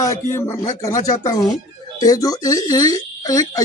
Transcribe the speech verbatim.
कि मैं कहना चाहता हूँ ये जो ए, ए, एक